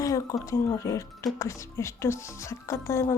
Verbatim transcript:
ಕೊಡ್ತೀನಿ ನೋಡಿ, ಎಷ್ಟು ಕ್ರಿಸ್ಪಿ, ಎಷ್ಟು ಸಖತ್ತಾಗಿ